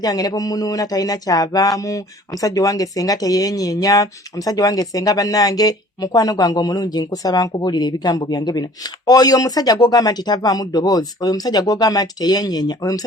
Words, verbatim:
yange ne bumunuuna talina kyavaamu, omusajja wange senga teyeenyeenya, omusajja wange senga bannange, mukwano gwange omulungi nkusaba nkubuulira ebigambo byange bino. Oyo omusajja gw'ogamba nti tavaamu ddoboozi, oyo omusajja gw'ogamba nti teyeenyeenya, oyo